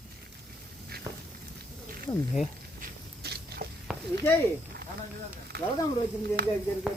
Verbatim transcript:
Vijay welcome ரோஜிங்க எங்க இருக்கு